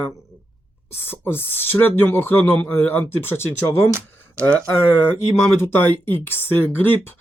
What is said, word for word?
z, z średnią ochroną antyprzecięciową. I mamy tutaj X-Grip